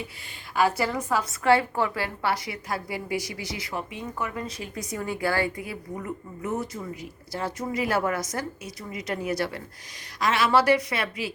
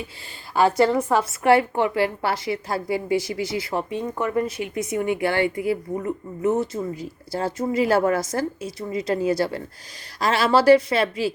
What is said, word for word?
আর channel subscribe করবেন, পাশে থাকবেন, বেশি বেশি শপিং করবেন। শিল্পী সিউনি গ্যালারি থেকে ব্লু ব্লু চুনরি, যারা চুনরি লাভার আছেন এই চুনরিটা নিয়ে যাবেন। আর আমাদের ফ্যাব্রিক